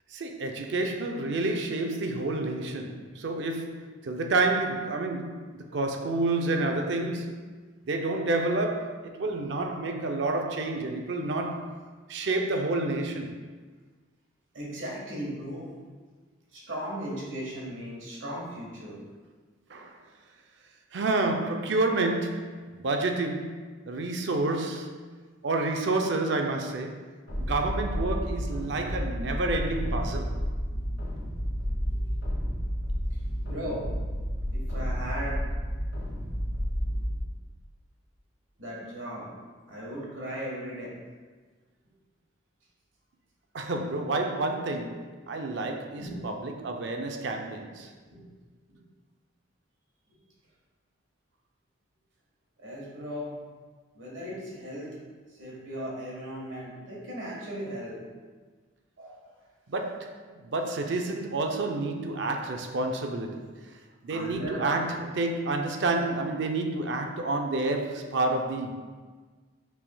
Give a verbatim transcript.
See, educational really shapes the whole nation. So if till the time, I mean, the co- schools and other things, they don't develop, it will not make a lot of change and it will not shape the whole nation. Huh, procurement, budgeting, resource or resources, I must say, government work is like a never-ending puzzle. Bro, why one thing I like is public awareness campaigns. But but citizens also need to act responsibility. They need to act, take understand. I mean, they need to act on their part of the